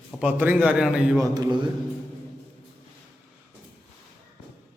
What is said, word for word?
അപ്പോൾ അത്രയും കാര്യമാണ് ഈ ഭാഗത്തുള്ളത്.